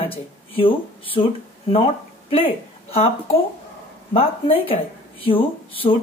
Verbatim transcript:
you should not play, आपको बात नहीं करनी, यू शुड